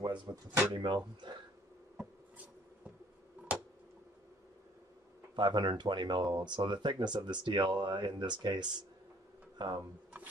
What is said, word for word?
was with the thirty mil. five hundred twenty millivolts. So the thickness of the steel uh, in this case um,